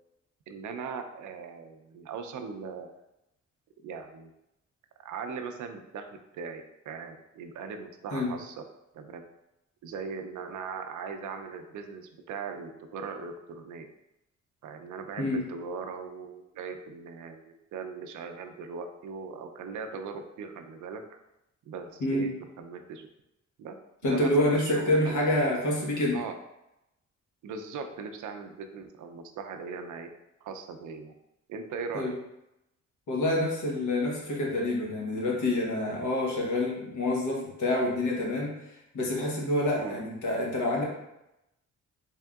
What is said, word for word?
ان انا آه، اوصل آه، يعني اعلي مثلا الدخل بتاعي، فيبقى لي مصلحه مم. خاصه. تمام. زي ان انا عايز اعمل البيزنس بتاع التجاره الالكترونيه، فان انا بحب مم. التجاره وشايف ان ده اللي شغال دلوقتي، و- او كان ليا تجارب فيه خلي بالك، بس ايه مم. ما كملتش. بس ده فانت اللي هو مثلا نفسك الشغل. تعمل حاجة خاصة بيك انت. اه بالظبط، نفسي اعمل بيزنس او مصلحه ليا انا ايه خاصه بيا. انت ايه رايك؟ طيب، والله نفس ال... نفس الفكرة تقريبا. يعني دلوقتي انا اه شغال موظف وبتاع والدنيا تمام، بس بحس ان هو لا، يعني انت انت لو عندك